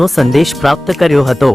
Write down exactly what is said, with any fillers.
સંદેશ પ્રાપ્ત કર્યો હતો।